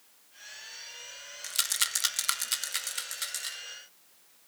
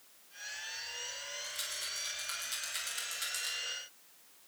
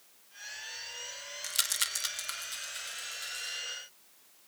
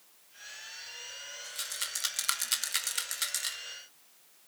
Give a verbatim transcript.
(no speech)